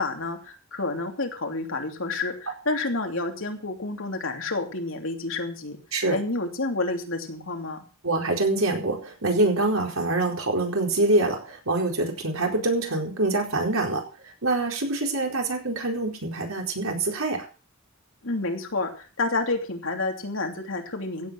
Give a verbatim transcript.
法呢，可能会考虑法律措施，但是呢，也要兼顾公众的感受，避免危机升级。哎，是，你有见过类似的情况吗？我还真见过。那硬刚啊，反而让讨论更激烈了，网友觉得品牌不真诚，更加反感了。那是不是现在大家更看重品牌的情感姿态呀？嗯，没错儿，大家对品牌的情感姿态特别敏